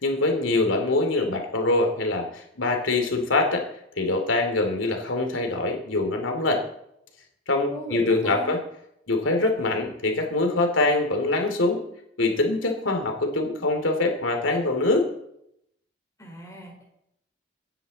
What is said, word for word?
Nhưng với nhiều loại muối như là bạc oro hay là batri sulfat á, thì độ tan gần như là không thay đổi dù nó nóng lên. Trong nhiều Ồ, trường hợp á, dù khuấy rất mạnh thì các muối khó tan vẫn lắng xuống vì tính chất hóa học của chúng không cho phép hòa tan vào nước. à.